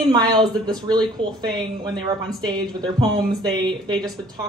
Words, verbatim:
Miles did this really cool thing when they were up on stage with their poems. They they just would talk